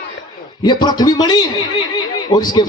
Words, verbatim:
ये पृथ्वी मणि और इसके